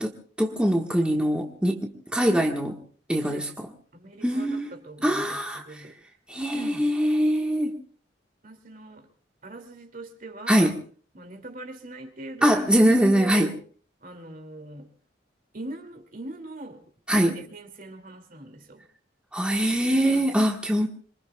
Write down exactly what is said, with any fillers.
ど、どこの国の、に、海外の映画ですか？アメリカだっうん。たと思うんですけあど、あ、へえ。私のあらすじとしては、はい。まあ、ネタバレしない程度あ、に全然全然、は言うと、い。あの犬、犬のはい。生で転生の話なんですよ。で、へえ。あ、今日。